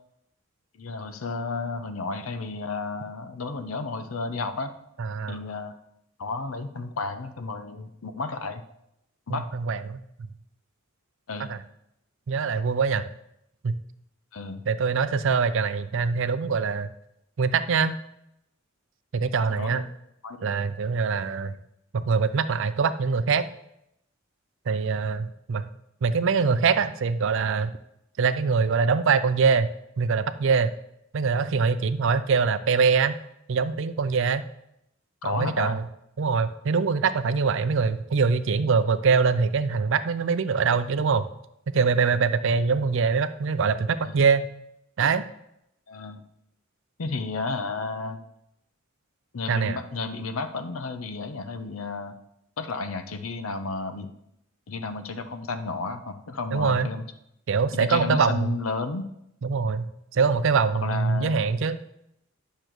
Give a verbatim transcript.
Như là hồi xưa hồi nhỏ thay vì ờ, đối với mình nhớ mà hồi xưa đi học á thì À, ờ, nó lấy khăn quàng xong rồi buộc mắt lại bắt. khăn quàng bắt Ừ. à, nhớ lại vui quá nhỉ. Ừ. Ừ. Để tôi nói sơ sơ về trò này cho anh theo đúng gọi là nguyên tắc nha. Thì cái trò này Nói, á nói là kiểu như là một người bịt mắt lại có bắt những người khác thì à, mà mấy cái mấy cái người khác á sẽ gọi là sẽ là cái người gọi là đóng vai con dê, mình gọi là bắt dê. Mấy người đó khi họ di chuyển họ kêu là pe pe á, giống tiếng con dê á. Còn có mấy hả cái trò, ta? đúng rồi, nếu đúng nguyên tắc là phải như vậy, mấy người vừa di chuyển vừa vừa kêu lên thì cái thằng bắt nó mới biết được ở đâu chứ, đúng không? Nó kêu pe pe pe pe pe, pe giống con dê mới bắt, nó gọi là bịt mắt bắt dê đấy. Ờ, thế thì ờ, người Sao bị nè? bắt người bị bị bắt vẫn hơi bị ấy nhỉ, hơi bị ờ, bất lợi nhỉ, trừ khi nào mà bị trừ khi nào mà chơi trong không gian nhỏ hoặc chứ không Đúng mà rồi, chơi kiểu sẽ có chơi một trong cái cái vòng, sân lớn đúng rồi, sẽ có một cái hoặc vòng là giới hạn chứ.